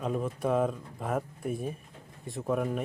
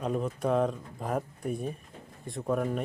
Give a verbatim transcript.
আলু ভর্তা আর ভাত, এই যে কিছু করার নাই।